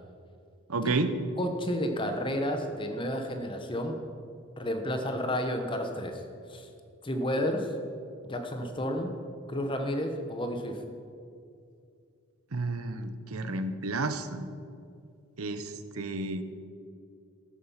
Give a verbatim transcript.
Ok. Coche de carreras de nueva generación reemplaza al Rayo en Cars tres. Trip Weathers, Jackson Storm, Cruz Ramírez o Bobby Swift. Mm, que reemplaza. Este.